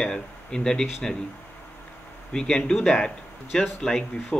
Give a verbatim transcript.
in the dictionary. We can do that just like before.